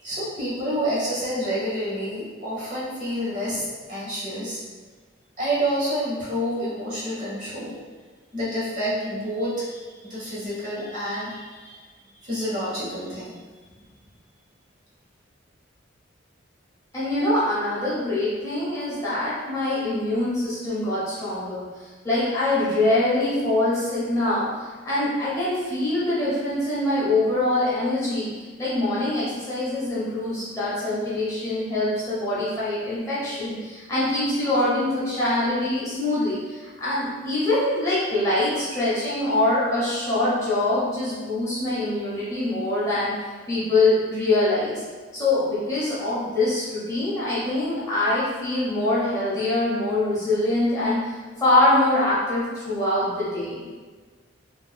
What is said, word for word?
So, people who exercise regularly often feel less anxious, and it also improve emotional control that affect both the physical and physiological thing. And you know, another great thing is that my immune system got stronger. Like, I rarely fall sick now, and I can feel the difference in my overall energy. Like, morning exercises improves blood circulation, helps the body fight infection, and keeps the organ functionality smoothly. And even like light stretching or a short jog just boosts my immunity more than people realize. So, because of this routine, I think I feel more healthier, more resilient, and far more active throughout the day.